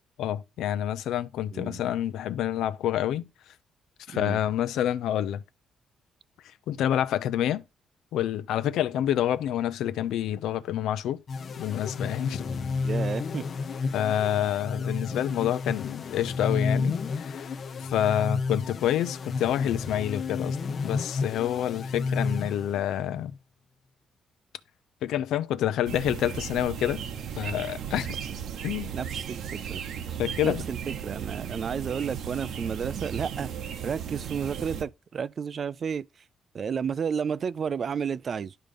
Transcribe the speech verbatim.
اه يعني مثلا كنت مثلا بحب نلعب كورة قوي. امم. فمثلا هقول لك، كنت انا بلعب في اكاديميه، وعلى فكره اللي كان بيدربني هو نفس اللي كان بيدرب امام عاشور بالمناسبه يعني. ياه. فبالنسبه لي الموضوع كان قشطه قوي يعني. فكنت كويس، كنت رايح الاسماعيلي وكده اصلا، بس هو الفكره ان ال- الفكره ان فاهم كنت دخلت داخل ثالثه ثانوي وكده. ف نفس الفكرة. فكده. نفس الفكرة. أنا أنا عايز أقول لك وأنا في المدرسة، لأ ركز في مذاكرتك، ركز مش عارف إيه. لما ت... لما تكبر يبقى اعمل اللي أنت عايزه.